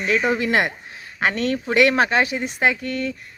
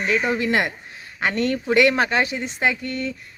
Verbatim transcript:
Candidate of winner. आणि पुढे म्हाका अशें दिसता की